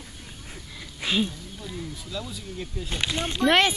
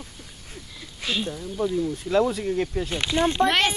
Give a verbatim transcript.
C'è un po' di musica, la musica che piace. Non